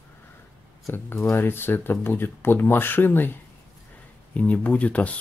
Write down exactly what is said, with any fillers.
Как говорится, это будет под машиной и не будет особо.